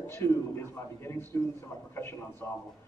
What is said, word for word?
Two is my beginning students and my percussion ensemble.